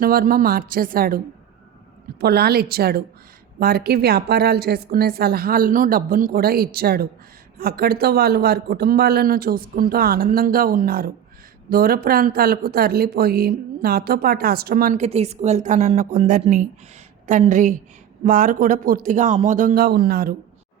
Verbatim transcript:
కృష్ణవర్మ మార్చేశాడు, పొలాలు ఇచ్చాడు, వారికి వ్యాపారాలు చేసుకునే సలహాలను డబ్బును కూడా ఇచ్చాడు. అక్కడితో వాళ్ళు వారి కుటుంబాలను చూసుకుంటూ ఆనందంగా ఉన్నారు. దూర ప్రాంతాలకు తరలిపోయి నాతో పాటు ఆశ్రమానికి తీసుకువెళ్తానన్న కొందరిని తండ్రి వారు కూడా పూర్తిగా ఆమోదంగా ఉన్నారు.